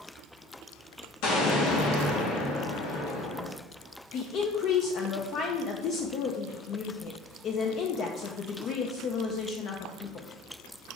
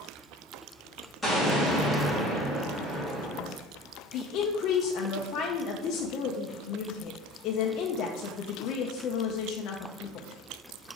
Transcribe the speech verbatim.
The increase and refinement of this ability to communicate is an index of the degree of civilization of a people.